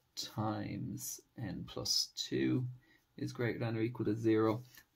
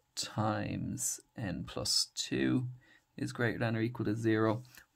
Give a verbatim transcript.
times n plus two is greater than or equal to zero.